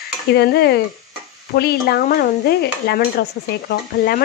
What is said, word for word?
இது வந்து புளி இல்லாமல் வந்து லெமன் ரசம் சேர்க்குறோம். இப்போ லெமன்